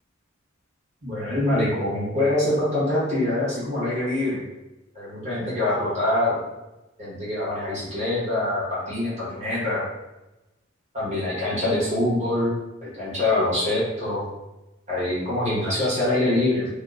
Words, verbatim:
Bueno, en el malecón puedes hacer bastantes actividades así como al aire libre. Hay mucha gente que va a trotar, gente que va a manejar bicicleta, patines, patinetas. También hay canchas de fútbol, hay cancha de baloncesto, hay como gimnasio hacia el aire libre.